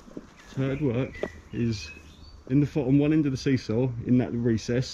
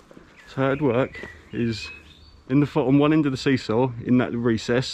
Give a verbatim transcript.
So how it'd work is in the on one end of the seesaw, in that recess,